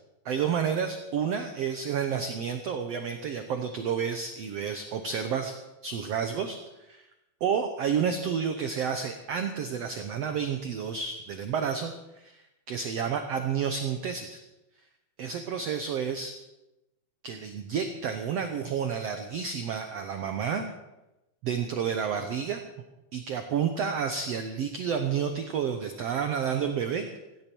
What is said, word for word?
Hay dos maneras. Una es en el nacimiento, obviamente, ya cuando tú lo ves y ves, observas sus rasgos. O hay un estudio que se hace antes de la semana veintidós del embarazo que se llama amniocentesis. Ese proceso es que le inyectan una agujona larguísima a la mamá dentro de la barriga y que apunta hacia el líquido amniótico de donde está nadando el bebé